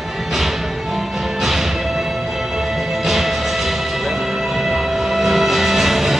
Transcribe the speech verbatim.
(no speech)